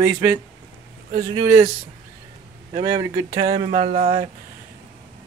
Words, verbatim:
Basement. Let's do this. I'm having a good time in my life.